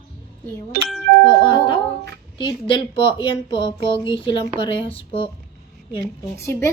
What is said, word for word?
Iwan. Oo, ata. Diddle po. Yan po. Pogi silang parehas po. Yan po. Si Beth.